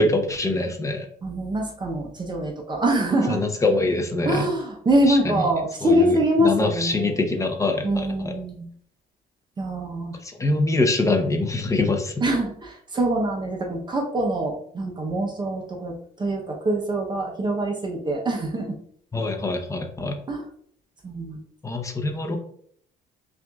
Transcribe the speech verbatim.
いかもしれないですね。あの、ナスカの地上絵とか。サナスカもいいですね。ね、なんか、確かに、不思議すそういうぎますよ七不思議ね。的な、はい、うはい、はい。ん。いやー、それを見る手段にもなりますね。そうなんです。だから過去のなんか妄想とかというか空想が広がりすぎて。はい、はい、はい、はい。そうなんです。ああ、それはロ